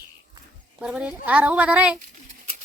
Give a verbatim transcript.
बरोबर आहे. हा राहू बाजार आहे.